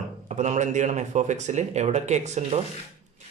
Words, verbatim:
അപ്പോൾ നമ്മൾ എന്ത് ചെയ്യണം? എഫ് ഓഫ് എക്സിൽ എവിടെയൊക്കെ എക്സ് ഉണ്ടോ